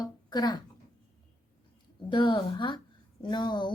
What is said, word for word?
अकरा, दहा, नऊ,